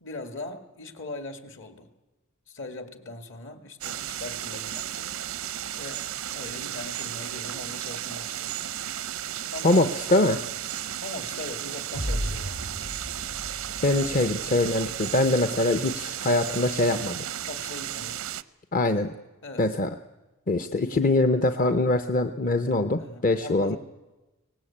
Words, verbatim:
Biraz daha iş kolaylaşmış oldu. Staj yaptıktan sonra işte başvurularım yaptım. Ve öyle bir tane firmaya girdim. Orada çalışmaya başladım. Home Ama office değil mi? home office evet uzaktan çalışıyorum. Benim şey gibi sevmem gibi. Ben de mesela hiç hayatımda şey yapmadım. Ofise gitmedim. Aynen. Evet. Mesela işte iki bin yirmide falan üniversiteden mezun Hı oldum. hı. beş yıl Anladım.